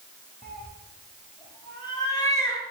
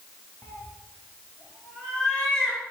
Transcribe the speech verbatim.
(no speech)